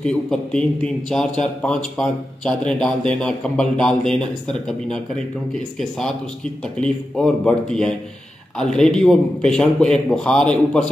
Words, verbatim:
के ऊपर तीन तीन चार चार पाँच पाँच चादरें डाल देना, कंबल डाल देना, इस तरह कभी ना करें, क्योंकि इसके साथ उसकी तकलीफ़ और बढ़ती है। ऑलरेडी वो पेशेंट को एक बुखार है, ऊपर से